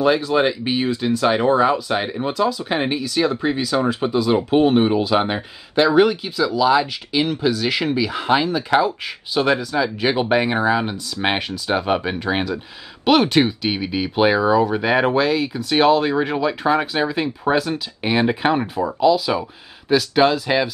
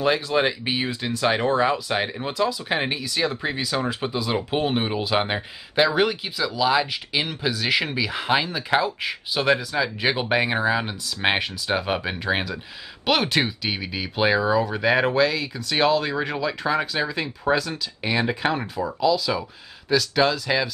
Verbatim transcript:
legs let it be used inside or outside. And what's also kind of neat, you see how the previous owners put those little pool noodles on there. That really keeps it lodged in position behind the couch so that it's not jiggle banging around and smashing stuff up in transit. Bluetooth D V D player over that away. You can see all the original electronics and everything present and accounted for. Also, this does have